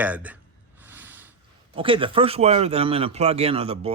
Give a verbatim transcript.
Okay, the first wire that I'm going to plug in are the